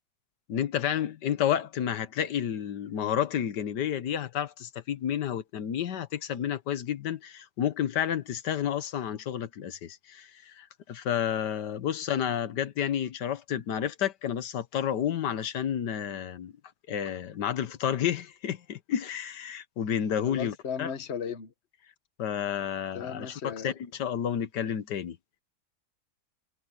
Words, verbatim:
إن أنت فعلًا أنت وقت ما هتلاقي المهارات الجانبية دي هتعرف تستفيد منها وتنمّيها، هتكسب منها كويس جدًا، وممكن فعلًا تستغنى أصلًا عن شغلك الأساسي. فبُص أنا بجد يعني اتشرّفت بمعرفتك، أنا بس هاضطر أقوم علشان آآ ميعاد الفطار جِه وبيندهوا لي خلاص تمام وكده، ماشي ولا يهمك. تمام ماشي. فأشوفك تاني إن شاء الله ونتكلم تاني.